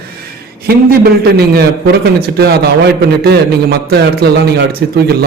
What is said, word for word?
ஹிந்தி பெல்ட்டை நீங்கள் புறக்கணிச்சுட்டு அதை அவாய்ட் பண்ணிவிட்டு நீங்கள் மற்ற இடத்துலலாம் நீங்கள் அடித்து தூக்கிடலாம்.